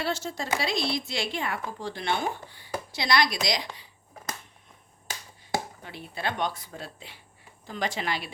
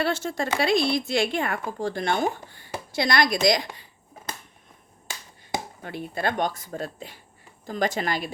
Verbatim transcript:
ಆಗಷ್ಟು ತರಕಾರಿ ಈಸಿಯಾಗಿ ಹಾಕೋಬೋದು ನಾವು. ಚೆನ್ನಾಗಿದೆ ನೋಡಿ, ಈ ಥರ ಬಾಕ್ಸ್ ಬರುತ್ತೆ, ತುಂಬ ಚೆನ್ನಾಗಿದೆ.